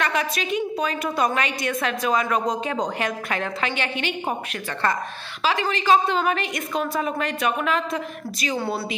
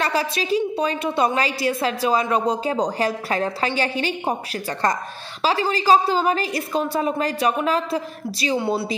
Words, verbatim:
taka checking point ro tongnai T S R jawan robo kebo help khlaina thangya hini kokse jakha patimoni kokto mane iskon chaloknai Jagannath Jiu Mondir